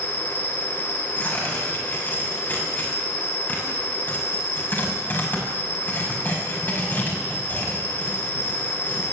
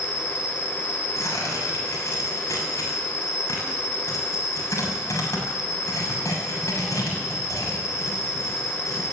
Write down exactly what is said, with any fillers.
(no speech)